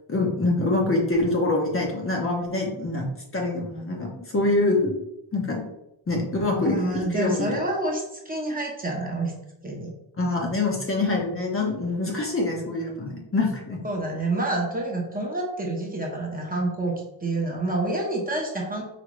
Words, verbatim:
うん、なんかうまくいっているところを見たいとか、な、まあ見たい、なんつったらいいのかな。なんか、そういう、なんか、ね、うまくいうん、くでもそれように、は押し付けに入っちゃうな、押し付けに。ああ、でもしつけに入るね。なん、難しいね、そういうのね。なんかね。そうだね。まあ、とにかくとんがってる時期だからね、反抗期っていうのは。まあ、親に対して反